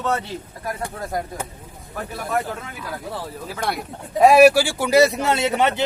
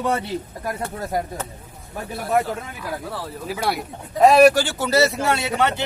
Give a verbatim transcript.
ਬਾਜੀ ਅਕਾਲੀ ਸਾਹਿਬ ਥੋੜਾ ਸਾਈਡ ਤੇ ਹੋ ਜਾਓ ਬਾਕੀ ਲੰਬਾਈ ਤੁਹਾਡੇ ਨਾਲ ਨਹੀਂ ਕਰਾਂਗੇ ਨਿਬੜਾਂਗੇ ਇਹ ਵੇਖੋ ਜੀ ਕੁੰਡੇ ਦੇ ਸਿੰਘਾਂ ਵਾਲੀ ਇੱਕ ਮੱਝ